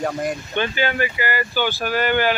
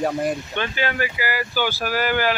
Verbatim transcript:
América. ¿Tú entiendes que esto se debe a